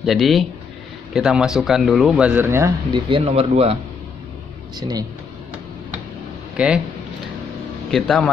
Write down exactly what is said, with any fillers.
Jadi kita masukkan dulu buzzernya di pin nomor dua sini. Oke, kita